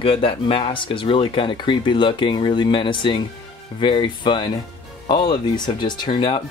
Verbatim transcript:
good. That mask is really kind of creepy looking, really menacing, very fun. All of these have just turned out